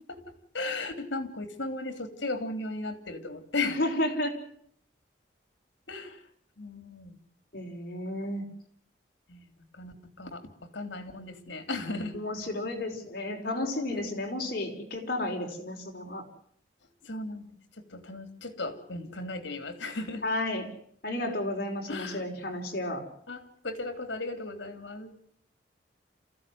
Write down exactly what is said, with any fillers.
なんかいつの間にそっちが本業になってると思って。うん。ええ。ね、なかなかわかんないもんですね。面白いですね。楽しみですね。もし行けたらいいですね、それは。そうなんです。ちょっと楽しちょっと、うん、考えてみます。はい。ありがとうございます。面白い話を。あ、こちらこそありがとうございます。